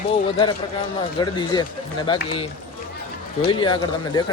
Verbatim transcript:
બહુ વધારે પ્રકારમાં ગળદી છે અને બાકી જોઈ લઈએ આગળ તમને દેખાડ